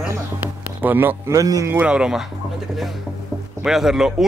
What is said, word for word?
¿Broma? Pues no, no es ninguna broma. No te creo. Voy a hacerlo.